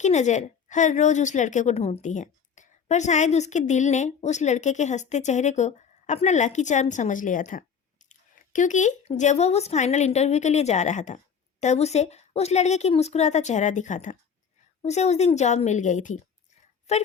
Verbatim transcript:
की नज़र हर रोज़ उस लड़के को ढूंढती है, पर शायद उसके दिल ने उस लड़के के हंसते चेहरे को अपना लकी चार्म समझ लिया था, क्योंकि जब वो उस फाइनल इंटरव्यू के लिए जा रहा था तब उसे उस लड़के की मुस्कुराता चेहरा दिखा था। उसे उस दिन जॉब मिल गई थी, पर